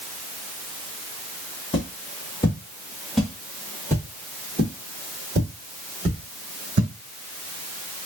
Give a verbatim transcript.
(no speech)